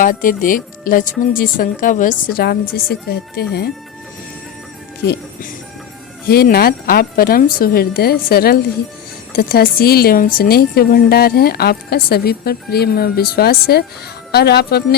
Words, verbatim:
आते देख लक्ष्मण जी शंकावश राम जी से कहते हैं कि हे नाथ, आप परम सुहृदय, सरल ही तथा शील एवं स्नेह के भंडार हैं। आपका सभी पर प्रेम एवं विश्वास है और आप अपने